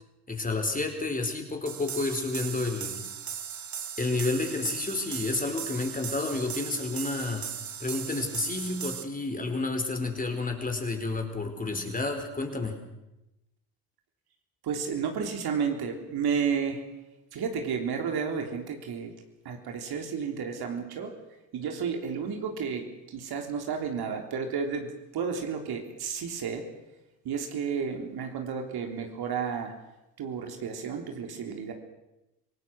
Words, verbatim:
exhala siete y así poco a poco ir subiendo el, el nivel de ejercicios, y es algo que me ha encantado, amigo. ¿Tienes alguna pregunta en específico? ¿A ti alguna vez te has metido a alguna clase de yoga por curiosidad? Cuéntame. Pues no precisamente. Me, fíjate que me he rodeado de gente que al parecer sí le interesa mucho, y yo soy el único que quizás no sabe nada, pero te, te puedo decir lo que sí sé, y es que me han contado que mejora tu respiración, tu flexibilidad.